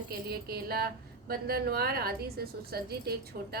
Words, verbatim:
के लिए केला, बंदरनवार आदि से सुसज्जित एक छोटा